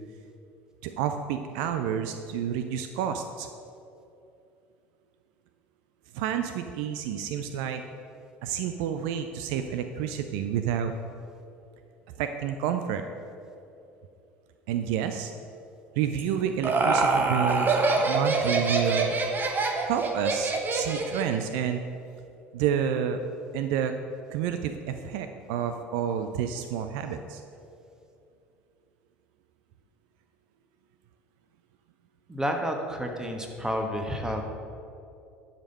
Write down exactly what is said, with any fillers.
to off-peak hours to reduce costs. Fans with A C seems like a simple way to save electricity without affecting comfort. And yes, reviewing electricity bills monthly will help us see trends and the and the cumulative effect of all these small habits. Blackout curtains probably help